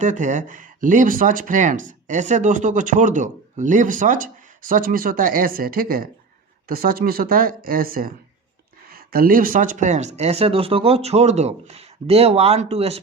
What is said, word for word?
थे, लीव सच फ्रेंड्स, ऐसे दोस्तों को छोड़ दो। लीव सच, सच मिस होता है ऐसे, ठीक है, तो सच मिस होता है ऐसे, तो लीव सच फ्रेंड्स, ऐसे दोस्तों को छोड़ दो। They want to